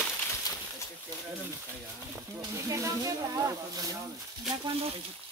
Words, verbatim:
Ya cuando